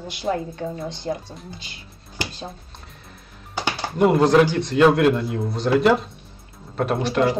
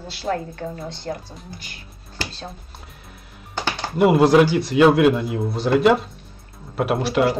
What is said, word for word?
зашла, и такая у него сердце. И все. Ну, он возродится. Я уверен, они его возродят. Потому ну, что